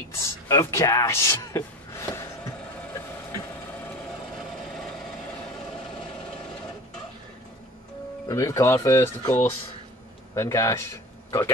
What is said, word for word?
of cash. Remove card first, of course, then cash.